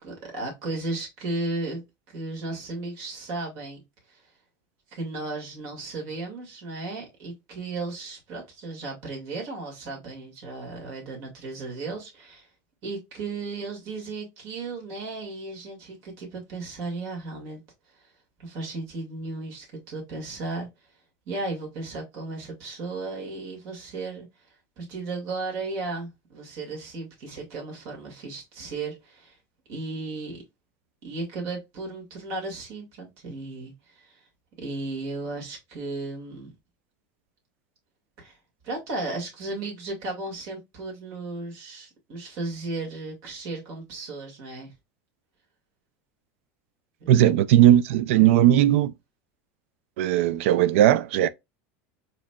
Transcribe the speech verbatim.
há coisas que, que os nossos amigos sabem que nós não sabemos, não é? E que eles, pronto, já aprenderam ou sabem, já é da natureza deles, e que eles dizem aquilo, né? E a gente fica tipo a pensar, ah, realmente não faz sentido nenhum isto que eu estou a pensar, e aí vou pensar como essa pessoa e vou ser, a partir de agora, yeah, vou ser assim, porque isso é que é uma forma fixe de ser, e, e acabei por me tornar assim, pronto, e, e eu acho que, pronto, acho que os amigos acabam sempre por nos, nos fazer crescer como pessoas, não é? Por exemplo, eu tinha, tenho um amigo, eh, que é o Edgar, que já é